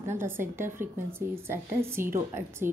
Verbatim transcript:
Now the center frequency is at a zero at zero.